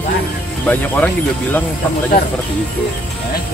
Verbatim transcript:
Banyak orang juga bilang faktanya seperti itu.